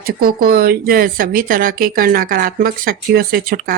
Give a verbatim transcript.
जातकों को सभी तरह की नकारात्मक शक्तियों से छुटकारा